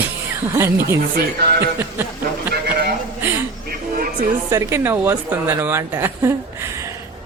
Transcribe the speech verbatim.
అనేసి చూసేసరికి నవ్వు వస్తుంది అనమాట.